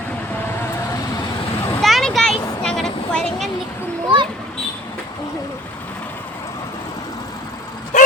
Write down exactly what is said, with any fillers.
ഇതാണ് ഗൈസ് ഞങ്ങളുടെ കുരങ്ങൻ നിൽക്കുന്നു.